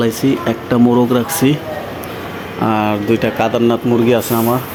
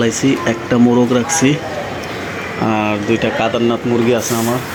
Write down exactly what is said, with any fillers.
একটা মোরগ রাখছি আর দুইটা কাদারনাথ মুরগি আছে আমার।